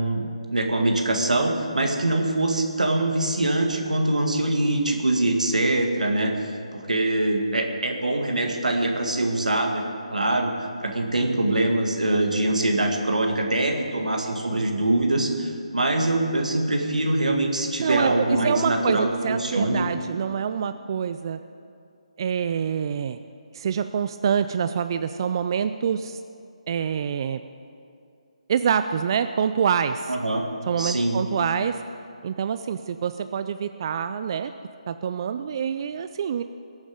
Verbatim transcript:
né, com a medicação, mas que não fosse tão viciante quanto ansiolíticos e etcétera, né, porque é é bom, o remédio tá ali é pra ser usado, é claro, pra quem tem problemas, hã, de ansiedade crônica deve tomar sem sombra de dúvidas, mas eu, assim, prefiro realmente se tiver Não, é algo porque se é mais uma coisa natural que que se é funcione. ansiedade não é uma coisa, eh, que seja constante na sua vida, são momentos, eh, exatos, né, pontuais, Aham, são momentos sim. pontuais, então, assim, se você pode evitar, né, ficar tomando e, assim